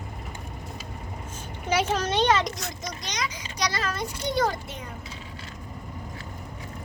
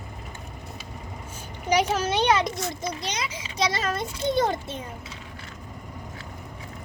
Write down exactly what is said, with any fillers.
Guys हमने यारी जोड़ चुके हैं, चलो हम इसकी जोड़ते हैं।